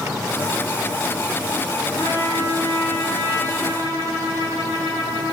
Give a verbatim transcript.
(no speech)